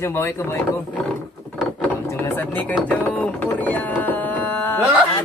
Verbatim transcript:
Assalamualaikum. Assalamualaikum. Langsung nasad ni kancung Purya.